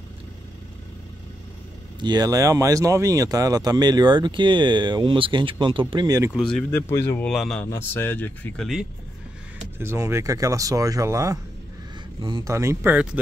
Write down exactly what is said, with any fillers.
E ela é a mais novinha, tá? Ela tá melhor do que umas que a gente plantou primeiro. Inclusive depois eu vou lá na, na sede que fica ali. Vocês vão ver que aquela soja lá não tá nem perto dela.